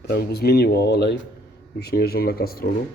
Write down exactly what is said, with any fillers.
P W zmieniło olej, już nie jeżdżą na Castrolu.